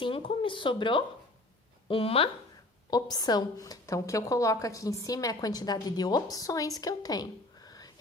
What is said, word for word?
cinco, me sobrou uma opção. Então, o que eu coloco aqui em cima é a quantidade de opções que eu tenho.